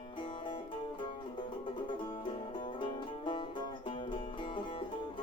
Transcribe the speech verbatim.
(no speech)